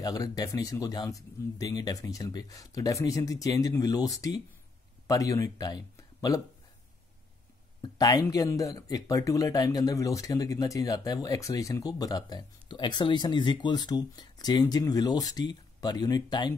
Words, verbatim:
अगर डेफिनेशन को ध्यान देंगे डेफिनेशन पे, तो डेफिनेशन थी change in velocity per unit time, मतलब टाइम के अंदर, एक पर्टिकुलर टाइम के अंदर वेलोसिटी के अंदर कितना चेंज आता है वो एक्सेलरेशन को बताता है। तो acceleration is equals to change in velocity per unit time